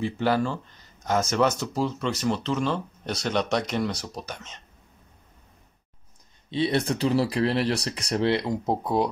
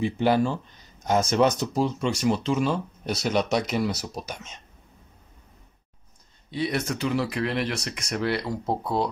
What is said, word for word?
biplano a Sebastopol. Próximo turno es el ataque en Mesopotamia. Y este turno que viene yo sé que se ve un poco